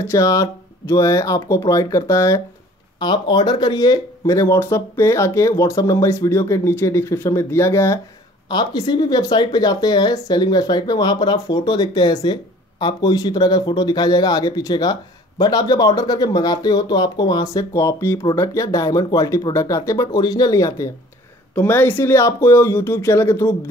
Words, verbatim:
चार जो है आपको प्रोवाइड करता है। आप ऑर्डर करिए मेरे व्हाट्सएप पे आके, व्हाट्सएप नंबर इस वीडियो के नीचे डिस्क्रिप्शन में दिया गया है। आप किसी भी वेबसाइट पे जाते हैं, सेलिंग वेबसाइट पे, वहाँ पर आप फ़ोटो देखते हैं, ऐसे आपको इसी तरह का फ़ोटो दिखाया जाएगा आगे पीछे का। बट आप जब ऑर्डर करके मंगाते हो तो आपको वहाँ से कॉपी प्रोडक्ट या डायमंड क्वालिटी प्रोडक्ट आते हैं, बट ओरिजिनल नहीं आते हैं। तो मैं इसीलिए आपको यूट्यूब चैनल के थ्रू